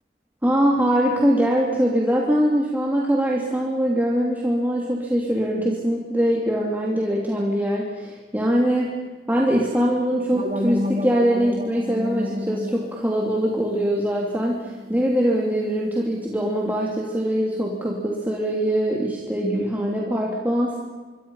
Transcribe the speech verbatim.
Aa, harika, gel tabii. Zaten şu ana kadar İstanbul'u görmemiş olmana çok şaşırıyorum. Kesinlikle görmen gereken bir yer. Yani ben de İstanbul'un çok turistik yerlerine gitmeyi seviyorum açıkçası. Çok kalabalık oluyor zaten. Nereleri öneririm? Tabii ki Dolmabahçe Sarayı, Topkapı Sarayı, işte Gülhane Park falan.